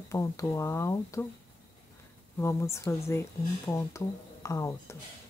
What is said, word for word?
ponto alto, vamos fazer um ponto alto.